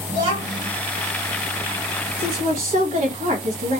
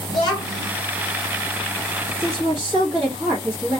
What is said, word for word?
Yeah. Since we're so good at heart, Mister Leonard.